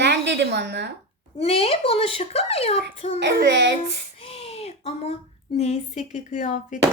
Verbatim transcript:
Ben dedim onu. Ne? Bana şaka mı yaptın? Evet. Ama neyse ki kıyafeti